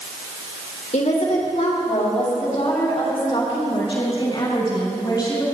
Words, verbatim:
Elizabeth Blackwell was the daughter of a stocking merchant in Aberdeen, where she